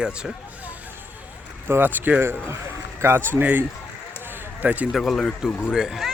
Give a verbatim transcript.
আছে। তো আজকে কাজ নেই, তাই চিন্তা করলাম একটু ঘুরে